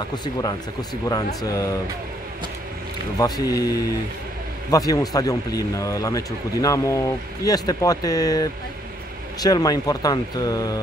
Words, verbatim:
Cu siguranță, cu siguranță va fi, va fi un stadion plin la meciul cu Dinamo. Este poate cel mai important